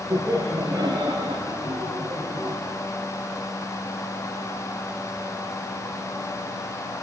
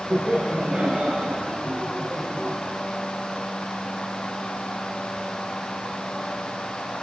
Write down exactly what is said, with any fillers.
(no speech)